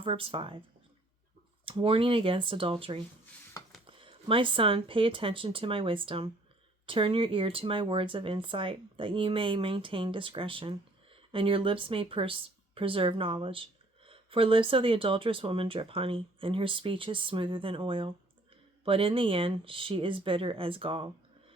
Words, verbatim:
Proverbs five. Warning against adultery. My son, pay attention to my wisdom. Turn your ear to my words of insight, that you may maintain discretion, and your lips may pers- preserve knowledge. For lips of the adulterous woman drip honey, and her speech is smoother than oil. But in the end she is bitter as gall.